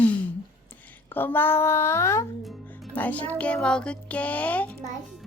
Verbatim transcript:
고마워. 맛있게 먹을게. 맛있